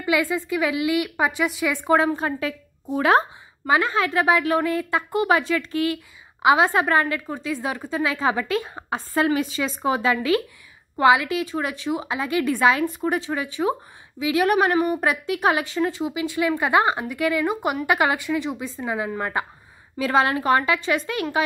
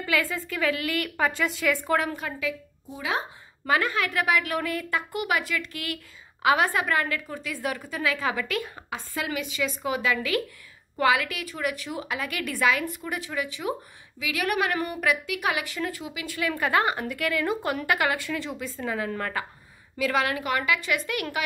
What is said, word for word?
ప్లేసెస్కి వెళ్ళి పర్చేస్ చేసుకోవడం కంటే కూడా మన హైదరాబాద్లోనే తక్కువ బడ్జెట్కి అవాసా బ్రాండెడ్ కుర్తీస్ దొరుకుతున్నాయి కాబట్టి అస్సలు మిస్ చేసుకోవద్దండి. క్వాలిటీ చూడొచ్చు, అలాగే డిజైన్స్ కూడా చూడొచ్చు. వీడియోలో మనము ప్రతి కలెక్షన్ చూపించలేం కదా, అందుకే నేను కొంత కలెక్షన్ చూపిస్తున్నాను అనమాట. మీరు వాళ్ళని కాంటాక్ట్ చేస్తే ఇంకా